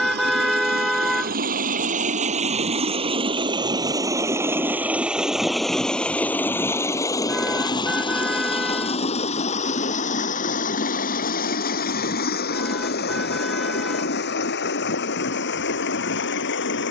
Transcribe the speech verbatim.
(no speech)